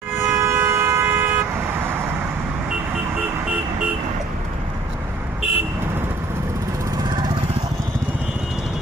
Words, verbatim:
(no speech)